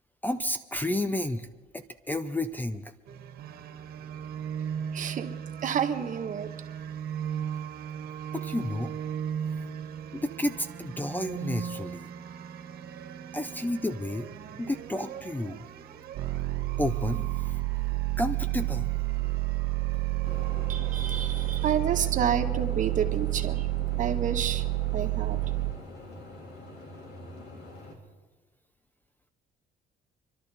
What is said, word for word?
I'm screaming at everything. I knew it. But you know, the kids adore you naturally. I see the way they talk to you. Open, comfortable. I just tried to be the teacher. I wish I had.